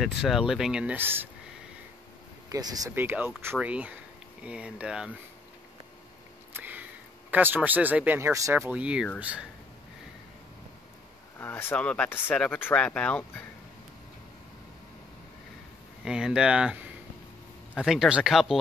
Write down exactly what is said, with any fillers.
It's uh, living in this, I guess it's a big oak tree, and um, customer says they've been here several years. Uh, so I'm about to set up a trap out, and uh, I think there's a couple